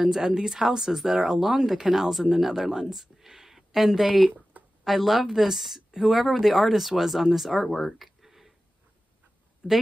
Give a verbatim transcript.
and these houses that are along the canals in the Netherlands. And they, I love this, whoever the artist was on this artwork,